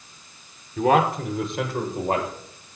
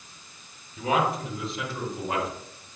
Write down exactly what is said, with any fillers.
He walked into the centre of the light.